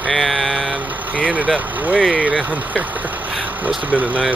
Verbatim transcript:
and he ended up way down there. Must have been a nice